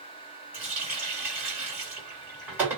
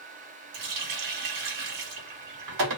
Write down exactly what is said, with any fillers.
(no speech)